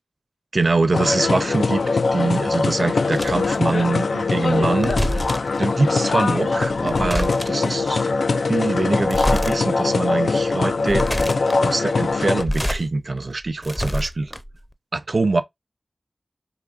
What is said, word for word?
Genau, oder dass es Waffen gibt, die also, dass einfach der Kampf Mann gegen Mann, den gibt's zwar noch, aber dass es viel weniger wichtig ist und dass man eigentlich Leute aus der Entfernung bekriegen kann. Also Stichwort zum Beispiel Atomwa